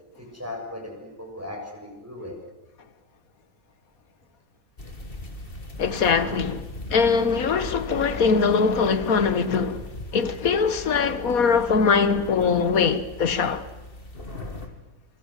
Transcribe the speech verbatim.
to chat with the people who actually grew it. Exactly. And you're supporting the local economy too. It feels like more of a mindful way to shop.